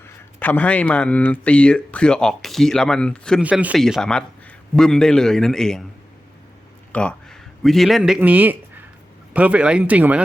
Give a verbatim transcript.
ทำให้มันตีเผื่อออกคีแล้วมันขึ้นเส้นสี่สามารถบึ้มได้เลยนั่นเองก็วิธีเล่นเด็กนี้ Perfect Light จริงๆของมัน